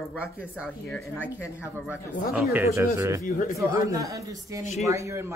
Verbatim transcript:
a ruckus out here, and I can't have a ruckus. Well, how come okay, you're Desiree. If you heard, if so you heard I'm not understanding she, why you're in my